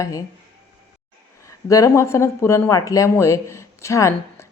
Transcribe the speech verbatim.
आहे. गरम असतानाच पुरण वाटल्यामुळे छान